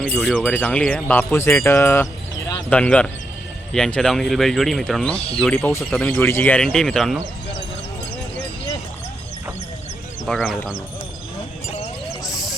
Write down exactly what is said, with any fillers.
जोडी वगैरे चांगली आहे. बापू सेठ धनगर यांच्या दावणीतील बैल जोडी मित्रांनो. जोडी पाहू शकता तुम्ही, जोडीची गॅरंटी आहे मित्रांनो. बघा मित्रांनो